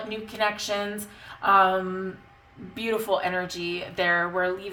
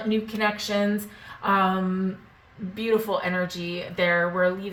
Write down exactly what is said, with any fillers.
new connections, um, beautiful energy there. We're leaving